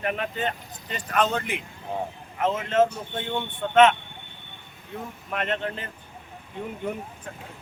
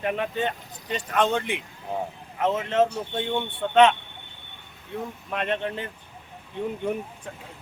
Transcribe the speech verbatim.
त्यांना ते टेस्ट आवडली. आवडल्यावर लोक येऊन स्वतः येऊन माझ्याकडे येऊन घेऊन